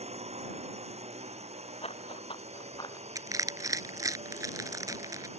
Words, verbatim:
(no speech)